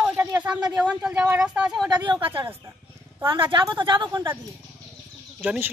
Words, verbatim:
ওটা দিয়ে সামনে দিয়ে অঞ্চল যাওয়ার রাস্তা আছে, ওটা দিয়েও কাঁচা রাস্তা। তো আমরা যাবো তো যাবো কোনটা দিয়ে জানিস?